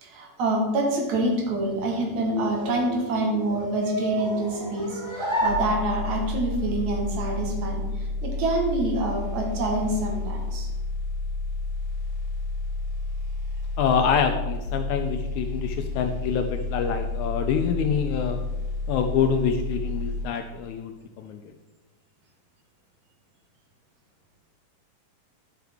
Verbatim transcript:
Uh, that's a great goal. I have been uh, trying to find more vegetarian recipes uh, that are actually filling and satisfying. It can be uh, a challenge sometimes. Uh, I agree. Sometimes vegetarian dishes can feel a bit light. Uh, do you have any uh, uh, go-to vegetarian dish that uh, you would recommend it?